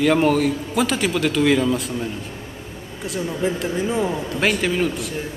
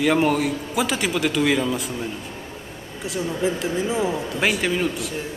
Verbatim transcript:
Digamos, ¿cuánto tiempo te tuvieron más o menos? Casi unos veinte minutos. ¿veinte minutos? Sí.